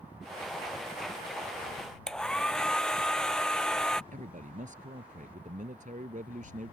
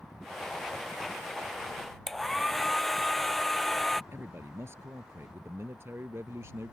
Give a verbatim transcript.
Everybody must cooperate with the military revolutionary